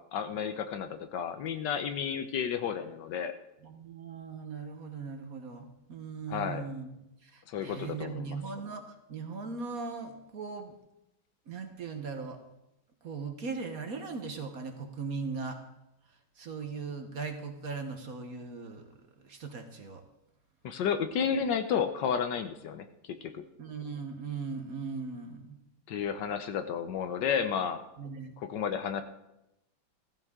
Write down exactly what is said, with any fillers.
アメリカ、カナダとか、みんな移民受け入れ放題なので、ああ、なるほど、なるほど。うーはい。ん。そういうことだとえーでも思います。日本の、日本の、こう、なんて言うんだろう。こう、受け入れられるんでしょうかね、国民が。そういう外国からのそういう人たちを。それを受け入れないと変わらないんですよね、結局。っうん、うん、ていう話だと思うので、まあ、うん。ねここまで話